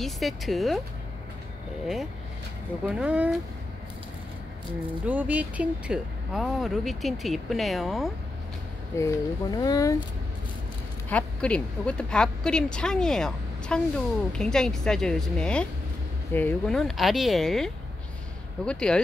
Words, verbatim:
이 세트. 네, 요거는 음, 루비 틴트. 아, 루비 틴트 이쁘네요. 네, 이거는 밥그림. 이것도 밥그림 창이에요. 창도 굉장히 비싸죠 요즘에. 네, 이거는 아리엘. 이것도 열